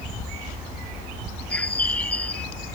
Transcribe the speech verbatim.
(no speech)